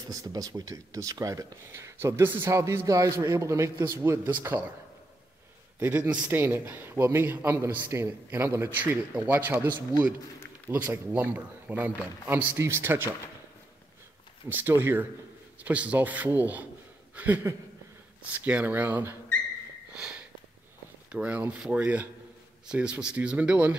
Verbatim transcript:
That's the best way to describe it. So this is how these guys were able to make this wood this color. They didn't stain it. Well, me, I'm going to stain it, and I'm going to treat it. And watch how this wood looks like lumber when I'm done. I'm Steve's Touch-Up. I'm still here. This place is all full. Scan around. Look around for you. See, this is what Steve's been doing.